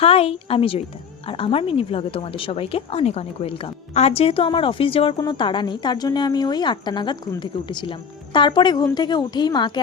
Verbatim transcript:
High, আমি জয়িতা আর আমার mini ব্লগে তোমাদের সবাইকে অনেক অনেক ওয়েলকাম। আজ যেহেতু আমার অফিস যাওয়ার কোনো তাড়া নেই, তার জন্য আমি ওই আটটা নাগাদ ঘুম থেকে উঠেছিলাম। তারপরে ঘুম থেকে উঠেই মাকে